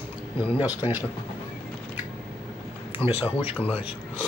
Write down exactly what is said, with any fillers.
Ну, мясо, конечно, мясо огурчиком нравится.